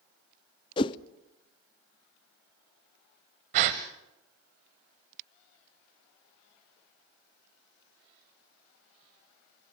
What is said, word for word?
(no speech)